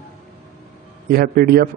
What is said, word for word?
यह P D F